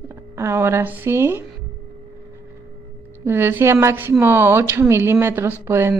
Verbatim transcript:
Ahora sí. Les decía, máximo ocho milímetros pueden